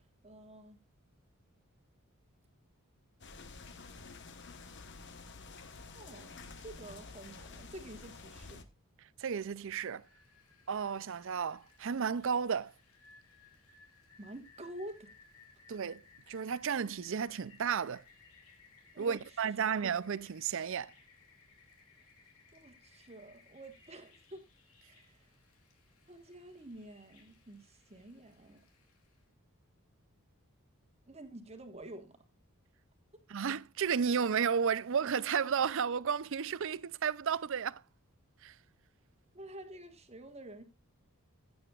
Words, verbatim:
Well,这个很难，这个也是提示。再给一些提示。哦，我想一下哦，还蛮高的。蛮高的。对，就是它占的体积还挺大的。如果你放在我去，家里面会挺显眼。我去，我放家里面很显眼。那你觉得我有吗？啊，这个你有没有？我我可猜不到呀，我光凭声音猜不到的呀。那他这个使用的人